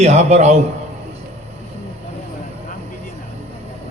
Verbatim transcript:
यहाँ पर आऊं